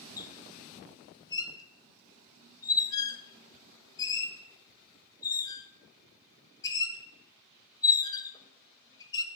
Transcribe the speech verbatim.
(no speech)